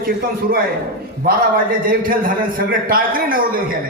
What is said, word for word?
कीर्तन सुरू आहे. बारा वाजे जयठेल झालं, सगळे टाळकरी नवरदेव केले.